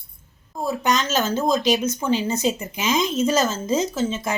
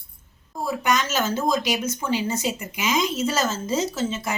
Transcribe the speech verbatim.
ஒரு பேனில் வந்து ஒரு டேபிள் ஸ்பூன் எண்ணெய் சேர்த்துருக்கேன். இதில் வந்து கொஞ்சம் க